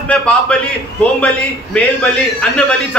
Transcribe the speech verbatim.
में पाप बलि, होम बलि, मेल बलि, अन्न बलि